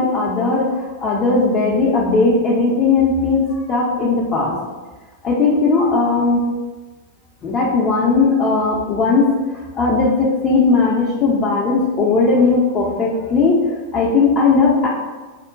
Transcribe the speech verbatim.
other others barely update anything and feel stuck in the past. I think you know um, that one uh, once uh, that succeed managed to balance old and new perfectly. I think I love